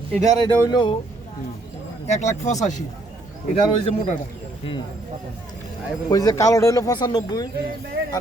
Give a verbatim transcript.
এটার এটা হইলো এক লাখ পঁচাশি, এটার ওই যে মোটাটা, ওই যে কালোটা হইলো পঁচানব্বই।